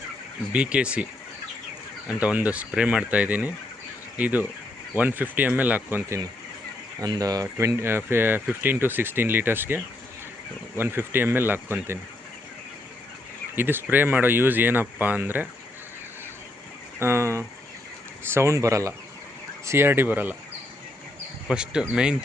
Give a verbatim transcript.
B K C ಅಂತ ಒಂದು spray ಮಾಡ್ತಾಯಿದ್ದೀನಿ. ಇದು ಒನ್ ಫಿಫ್ಟಿ ಎಮ್ ಎಲ್ ಹಾಕ್ಕೊತೀನಿ. ಒಂದು twenty fifteen to sixteen ಲೀಟರ್ಸ್ಗೆ one fifty M L ಹಾಕ್ಕೊತೀನಿ. ಇದು ಸ್ಪ್ರೇ ಮಾಡೋ ಯೂಸ್ ಏನಪ್ಪ ಅಂದರೆ ಸೌಂಡ್ ಬರಲ್ಲ, ಸಿ ಆರ್ ಡಿ ಬರಲ್ಲ. First main